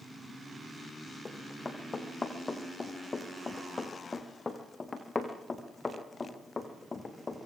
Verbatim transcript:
(no speech)